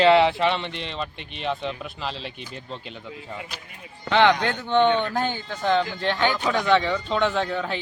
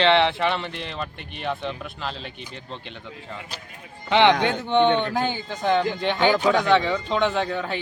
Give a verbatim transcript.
शाळामध्ये वाटतं की असं प्रश्न आलेला की भेदभाव केला जातो शाळा? हा भेदभाव नाही तसा, म्हणजे आहे थोड्या जागेवर थोड्या जागेवर आहे.